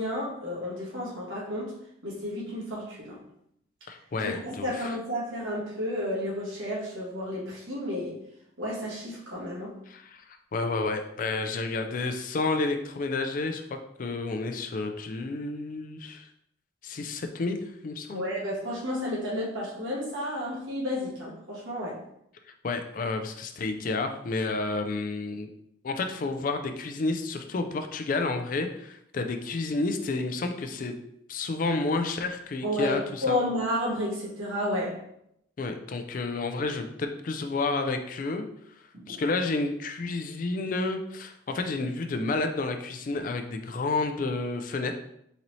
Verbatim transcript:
Heu, on des fois, on se rend pas compte, mais c'est vite une fortune, hein. J'ai Ouais, de commencé à ouf. commencer à faire un peu, heu, les recherches, voir les prix, mais ouais, ça chiffre quand même, hein. Ouais, ouais, ouais. Ben, j'ai regardé sans l'électroménager, je crois qu'on est sur du six sept mille, il me semble. Ouais, bah, franchement, ça m'étonne même pas. Je trouve même ça un prix basique, hein. Franchement, ouais. Ouais, euh, parce que c'était Ikea. Mais euh, en fait, faut voir des cuisinistes, surtout au Portugal, en vrai. T'as des cuisinistes et il me semble que c'est souvent moins cher que Ikea, Ouais, tout tout en ça. marbre et cetera, ouais. Ouais, donc euh, en vrai, je vais peut-être plus voir avec eux. Parce que là, j'ai une cuisine. En fait, j'ai une vue de malade dans la cuisine avec des grandes euh, fenêtres.